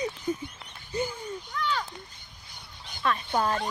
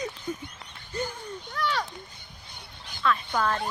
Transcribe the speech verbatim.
Hi, buddy.